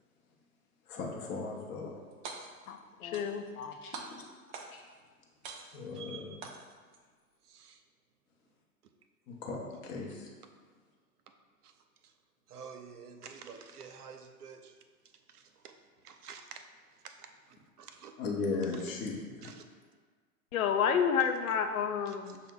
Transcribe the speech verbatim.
Fatto forte. Sì. Uh, un court case. Oh yeah, and he's about to get high as a bitch. Oh yeah, shit. Yo, why you hurt my um